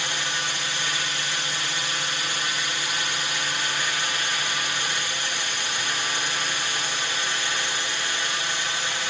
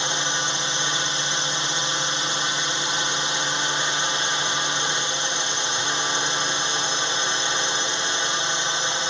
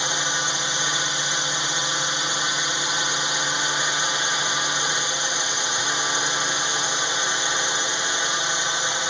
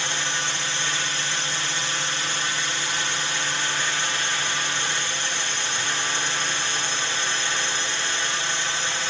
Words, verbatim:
(no speech)